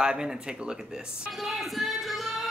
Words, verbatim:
Dive in and take a look at this.